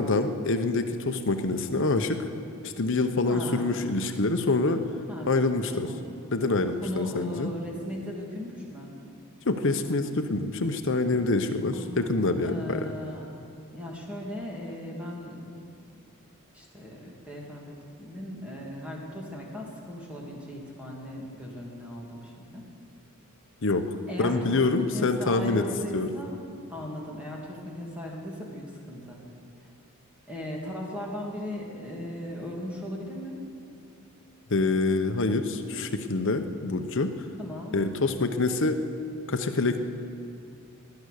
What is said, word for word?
Adam evindeki tost makinesine aşık. İşte bir yıl falan sürmüş Aa, ilişkileri. Sonra ha. ayrılmışlar. Neden ayrılmışlar Konu, sence? konu resmiyete dökülmüş mü? Yok, resmiyeti dökülmemiş ama işte aynı evde yaşıyorlar. Yakınlar yani bayağı. Ee, ya şöyle e, ben işte beyefendinin e, her gün tost yemekten sıkılmış olabileceği ihtimalini göz önüne aldım şimdi. Yok. Eğer Ben tost biliyorum. Sen makinesi tahmin et istiyorum. ayrıldıysa anladım. Eğer tost makinesi ayrıldıysa büyük sıkıntı. E, taraflardan biri e, ölmüş olabilir mi? Ee, hayır. Şu şekilde Burcu. Tamam. Ee, tost makinesi kaçak elek